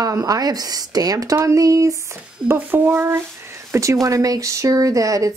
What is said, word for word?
Um, I have stamped on these before, but you want to make sure that it's